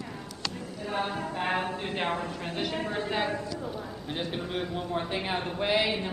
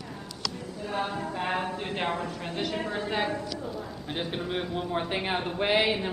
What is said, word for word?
Bow to downward transition for a sec. I'm just going to move one more thing out of the way, and then